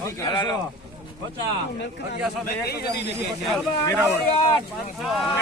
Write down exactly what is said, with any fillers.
પચાસ અગિયારસો ને એક